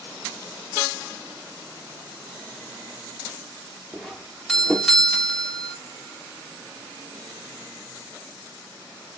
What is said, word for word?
(no speech)